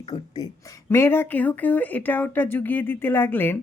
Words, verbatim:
করতে। মেয়েরা কেহ কেউ এটা ওটা জুগিয়ে দিতে লাগলেন।